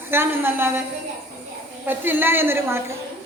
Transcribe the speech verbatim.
അതാണെന്നല്ലാതെ പറ്റില്ല എന്നൊരു വാക്ക്